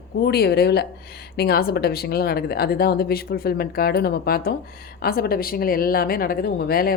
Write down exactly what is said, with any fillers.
கூடிய விரைவில் நீங்கள் ஆசைப்பட்ட விஷயங்கள்லாம் நடக்குது. அதுதான் வந்து விஷ் ஃபுல்ஃபில்மெண்ட் கார்டும் நம்ம பார்த்தோம். ஆசைப்பட்ட விஷயங்கள் எல்லாமே நடக்குது. உங்கள் வேலையை